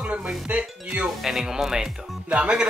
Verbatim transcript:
lo inventé yo. En ningún momento. Dame que